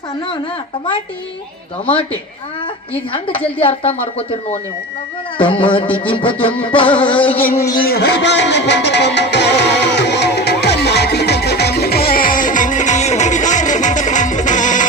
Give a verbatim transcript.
ಸಣ್ಣವನ tomato tomato ಇದು ಹೆಂಗ ಜಲ್ದಿ ಅರ್ಥ ಮಾಡ್ಕೋತೀರಿ ನೋ ನೀವು ಟಮಾಟಿ ಕೆಂಪ ಕೆಂಪ ಎಣ್ಣೆ ಹೊರಬಾರ ಬಂದ ಟಮಾಟಿ ಕೆಂಪ ಕೆಂಪ ಎಣ್ಣೆ ಹೊರಬಾರ ಬಂದ